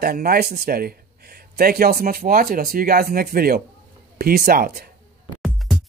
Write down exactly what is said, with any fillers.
that nice and steady. Thank you all so much for watching. I'll see you guys in the next video. Peace out.